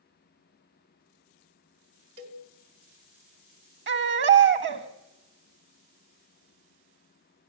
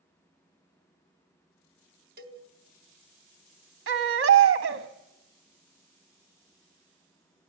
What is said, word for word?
(no speech)